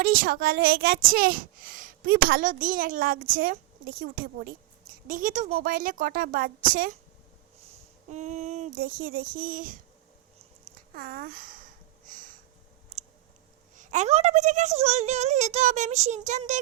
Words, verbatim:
সকাল হয়ে গেছে, তুই ভালো দিন এক লাগছে। দেখি উঠে পড়ি, দেখি তো মোবাইলে কটা বাজছে। দেখি দেখি এগারোটা বেজে গেছে, জলদি জলদি যেতে হবে। আমি শিনচান দেখ